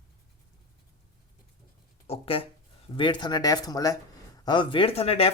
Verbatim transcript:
Okay, width અને depth મળે. હવે વિડ્થ અને ડેપ્થ